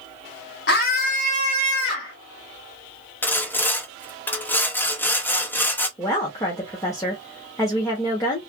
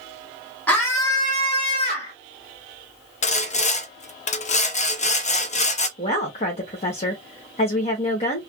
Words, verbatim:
Well, cried the professor, as we have no gun,